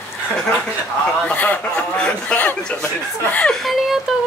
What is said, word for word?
ああじゃないですか。ありがとう。